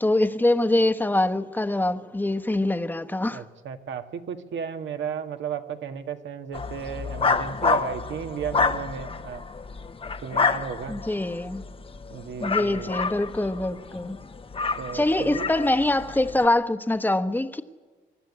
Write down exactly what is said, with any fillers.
तो इसलिए मुझे ये सवाल का जवाब ये सही लग रहा था। अच्छा, काफ़ी कुछ किया है। मेरा मतलब आपका कहने का सेंस जैसे इमरजेंसी लगाई थी इंडिया में उन्होंने, अ, तुम्हें याद होगा। जी जी जी जी जी, बिल्कुल बिल्कुल। तो चलिए, इस पर मैं ही आपसे एक सवाल पूछना चाहूंगी कि